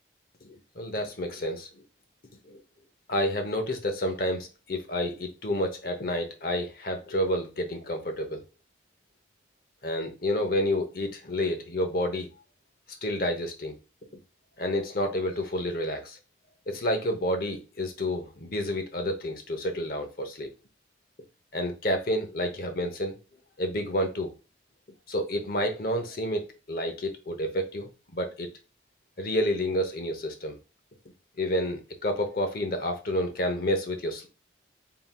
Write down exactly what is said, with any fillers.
Well, that makes sense. I have noticed that sometimes if I eat too much at night, I have trouble getting comfortable. And you know, when you eat late, your body still digesting and it's not able to fully relax. It's like your body is too busy with other things to settle down for sleep. And caffeine, like you have mentioned, a big one too. So it might not seem it like it would affect you, but it really lingers in your system. Even a cup of coffee in the afternoon can mess with your sleep.